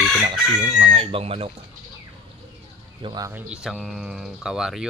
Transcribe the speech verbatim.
Dito na kasi yung mga ibang manok. Yung aking isang kawaryo